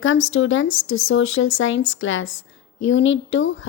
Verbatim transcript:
Welcome students to Social Science class, Unit two,